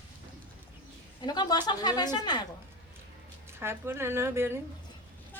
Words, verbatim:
এনেকুৱা বৰা চাউল খাই পাইছা নাই আকৌ? খাই পোৱা নাই নহয় বিয়নী।